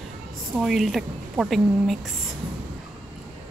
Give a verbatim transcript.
soil potting mix.